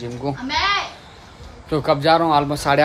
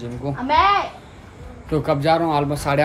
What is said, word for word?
gym को तो कब जा रहा हूँ ऑलमोस्ट साढ़े